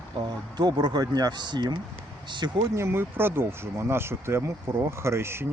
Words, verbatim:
Доброго дня всім! Сьогодні ми продовжимо нашу тему про хрещення